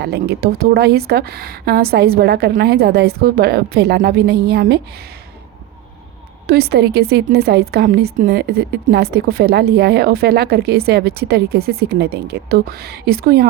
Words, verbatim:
डालेंगे। तो थोड़ा ही इसका साइज़ बड़ा करना है, ज़्यादा इसको फैलाना भी नहीं है हमें। तो इस तरीके से इतने साइज़ का हमने इतने नाश्ते को फैला लिया है और फैला करके इसे अब अच्छी तरीके से सिकने देंगे। तो इसको यहाँ